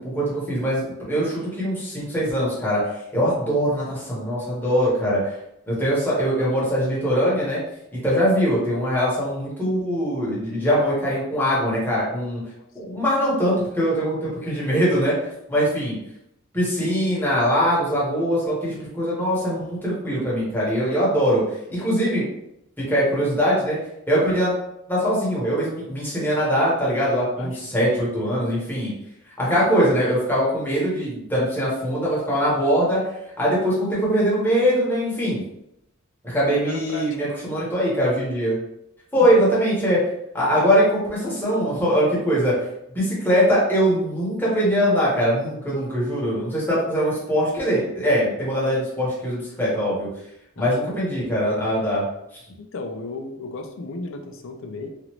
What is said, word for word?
o quanto que eu fiz, mas eu chuto que uns cinco seis anos, cara. Eu adoro natação, nossa, adoro, cara. Eu tenho essa, eu, eu moro em cidade litorânea, né? Então já viu, eu tenho uma relação muito de, de amor e carinho com água, né, cara? Com, mas não tanto, porque eu tenho, tenho um pouquinho de medo, né? Mas enfim, piscina, lagos, lagoas, qualquer tipo de coisa, nossa, é muito tranquilo pra mim, cara. E eu, eu adoro. Inclusive, fica aí a curiosidade, né? Eu aprendi a nadar sozinho. Eu mesmo me me ensinei a nadar, tá ligado? Lá com uns sete, oito anos, enfim. Aquela coisa, né? Eu ficava com medo de da piscina funda, mas ficava na borda. Aí depois, com o tempo, eu perdendo medo, né? Enfim. Acabei Pegando me, me prática. acostumando e tô aí, cara, hoje em dia. Foi, exatamente. É. A- Agora, em compensação, olha que coisa. Bicicleta, eu nunca aprendi a andar, cara. Nunca, nunca, juro. Não sei se dá pra fazer um esporte. Quer dizer, é, tem modalidade de esporte que usa bicicleta, óbvio. Mas nunca Ah, aprendi, cara, a andar. então, eu, eu gosto muito de natação também.